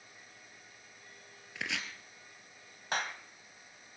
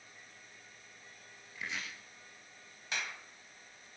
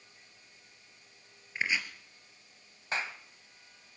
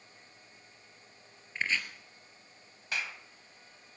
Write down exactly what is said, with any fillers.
(no speech)